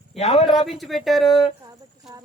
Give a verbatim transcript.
ఏమని రాపించి పెట్టారు?